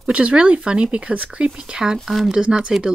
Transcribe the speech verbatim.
Which is really funny because Creepy Cat um, does not say